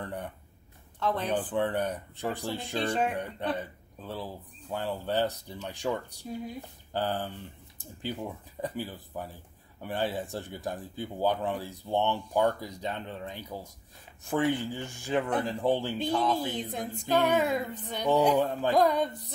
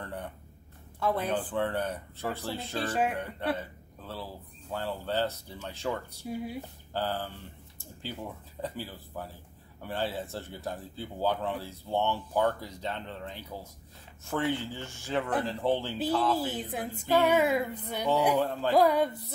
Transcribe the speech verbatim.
And, uh, Always. You know, I was wearing a short sleeve shirt, a, a, a little flannel vest, and my shorts. Mm-hmm. um, and people, I mean, it was funny. I mean, I had such a good time. These people walking around with these long parkas down to their ankles, freezing, just shivering, and, and holding coffees and, and scarves and, and oh, I'm like, gloves.